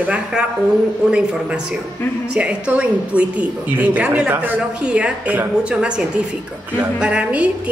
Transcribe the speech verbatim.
baja un, una información. Uh-huh. O sea, es todo intuitivo. En cambio, la astrología claro. es mucho más científico. Claro. Para mí